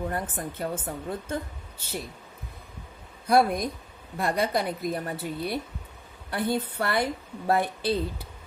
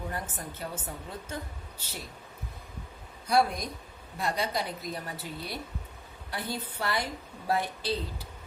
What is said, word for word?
પૂર્ણાંક સંખ્યાઓ સમૃદ્ધ છે. હવે ભાગાકારની ક્રિયામાં જોઈએ. અહીં ફાઇવ બાય એટ